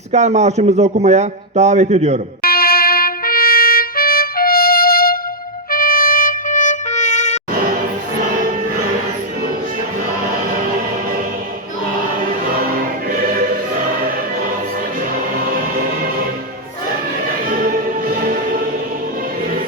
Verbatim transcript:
İstiklal Marşımızı okumaya davet ediyorum.